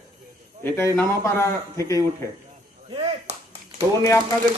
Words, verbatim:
এটাই নামাপাড়া থেকেই উঠে। তো উনি আপনাদের